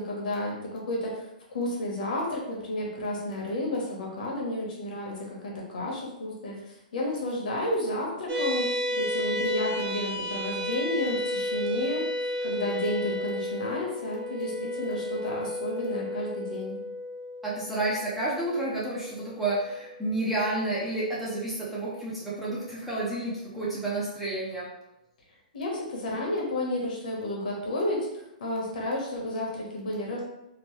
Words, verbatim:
Когда это какой-то вкусный завтрак, например, красная рыба с авокадо, мне очень нравится, какая-то каша вкусная. Я наслаждаюсь завтраком, этим приятным времяпрепровождением в тишине, когда день только начинается. Это действительно что-то особенное каждый день. А ты стараешься каждое утро готовить что-то такое нереальное, или это зависит от того, какие у тебя продукты в холодильнике, какое у тебя настроение? Я всегда заранее планирую, что я буду готовить, а, стараюсь, чтобы завтраки были